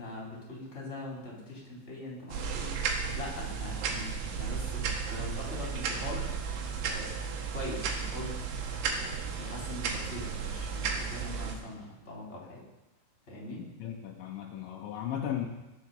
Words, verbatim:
بتقول كذا وانت بتشتم فيا انت لا انا بس بنتقدك انتقاد كويس بحسن التفكير مش مثلا طبعا او حاجه فاهمني؟ فهمتك. عامة اه هو عامة